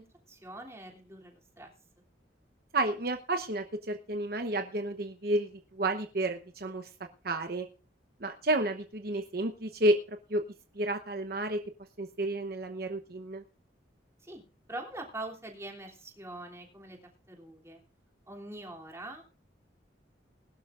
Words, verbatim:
concentrazione e ridurre lo stress. Sai, mi affascina che certi animali abbiano dei veri rituali per, diciamo, staccare, ma c'è un'abitudine semplice, proprio ispirata al mare, che posso inserire nella mia routine? Sì, prova una pausa di emersione come le tartarughe. Ogni ora